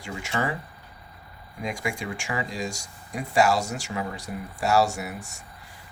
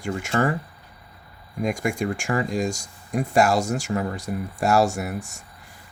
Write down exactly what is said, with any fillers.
a return, and the expected return is in thousands. Remember, it's in thousands.